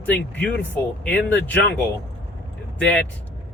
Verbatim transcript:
something beautiful in the jungle that